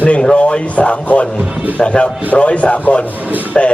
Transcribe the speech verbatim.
หนึ่งร้อยสามคนนะครับหนึ่งร้อยสามคนแต่